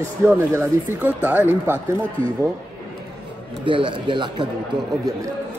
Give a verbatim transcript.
La gestione della difficoltà e l'impatto emotivo del, dell'accaduto, ovviamente.